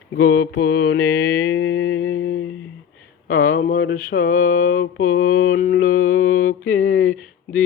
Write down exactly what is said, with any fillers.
গোপনে আমার স্বপন লোকে